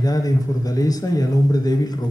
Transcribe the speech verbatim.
de fortaleza y al hombre débil